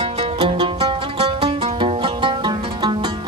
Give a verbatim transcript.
(no speech)